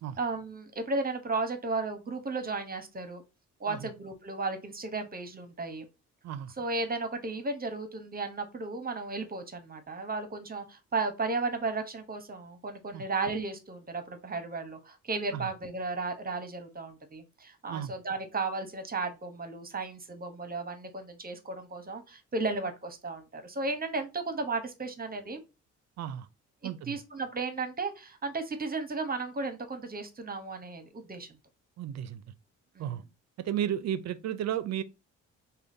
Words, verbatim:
ఆ! ఆహ్, హ్మ్. ఎప్పుడైతే నేను ప్రాజెక్ట్ వాళ్ళు గ్రూపుల్లో జాయిన్ జేస్తారు. ఆహా! వాట్సాప్ గ్రూప్‌లు, వాళ్ళకి ఇన్‌స్టాగ్రామ్ పేజ్‌లుంటాయి. ఆహా! సో, ఏదైనా ఒకటి ఈవెంట్ జరుగుతుంది అన్నప్పుడు మనం ఎళ్ళిపోవచ్చనమాట. వాళ్ళు కొంచెం ప పర్యావరణ పరిరక్షణ కోసం కొన్ని ఆ! కొన్ని ర్యాలీలు జేస్తూ ఉంటారు అప్పుడప్పుడు హైదరాబాద్‌లో. కేవీఆర్ ఆహా! పార్క్ దగ్గర రా ర్యాలీ జరుగుతా ఉంటది. ఆహ్, ఆహా! సో, దానికి కావాల్సిన చాట్ బొమ్మలు, సైన్స్ బొమ్మలు అవన్నీ కొంచెం చేసుకోవడం కోసం పిల్లల్ని పట్టుకొస్తా ఉంటారు. సో, ఏంటంటే ఎంతో కొంత పార్టిసిపేషన్ అనేది ఆహా! ఇది ఉంటుంది. తీసుకున్నప్పుడేంటంటే, అంటే సిటిజన్స్‌గా మనం కూడా ఎంతో కొంత చేస్తున్నాము అనేది ఉద్దేశంతో. ఉద్దేశంతోటి. ఓహో! హ్మ్. అయితే మీరు ఈ ప్రకృతిలో మీ